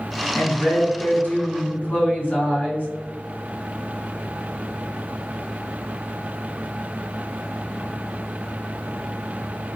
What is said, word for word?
and red hair dooming Chloe's eyes.